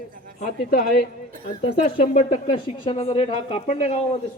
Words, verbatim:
हा तिथं आहे आणि तसाच शंभर टक्का शिक्षणाचा रेट हा कापडण्या गावामध्ये